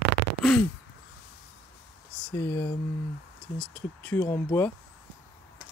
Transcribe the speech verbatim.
C'est euh, une structure en bois